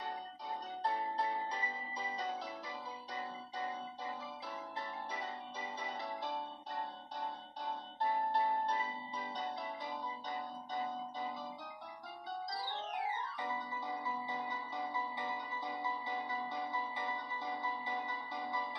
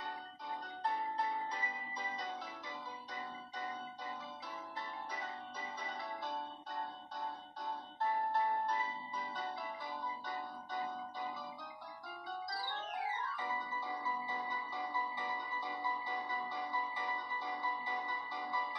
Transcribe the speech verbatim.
(no speech)